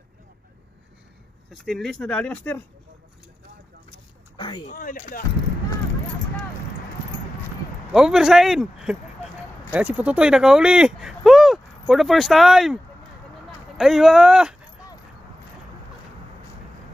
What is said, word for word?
Sa stainless na dali, master. Ay. Huwag mo persahin. Ayan si Pututoy nakahuli. Woo! For the first time. Ay, wah.